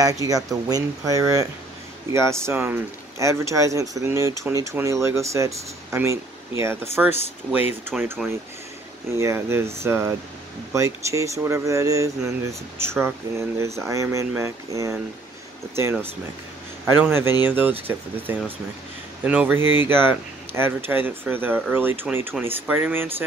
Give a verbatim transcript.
You got the Wind Pirate. You got some advertisement for the new twenty twenty Lego sets. I mean, yeah, the first wave of twenty twenty. Yeah, there's uh, Bike Chase or whatever that is, and then there's a truck, and then there's the Iron Man mech and the Thanos mech. I don't have any of those except for the Thanos mech. Then over here you got advertisement for the early twenty twenty Spider-Man set.